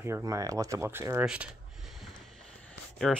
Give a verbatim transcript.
Here my Electrolux Airist. Airist